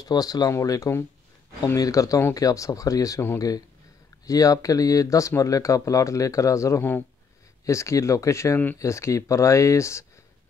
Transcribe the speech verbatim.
दोस्तों अस्सलाम वालेकुम। उम्मीद करता हूँ कि आप सब खैरियत से होंगे। ये आपके लिए दस मरले का प्लाट लेकर हाज़िर हूँ। इसकी लोकेशन, इसकी प्राइस,